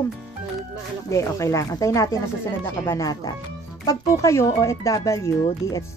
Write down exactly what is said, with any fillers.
Hindi, okay lang. Antayin natin ang susunod na kabanata. Pag po kayo, O F W, D S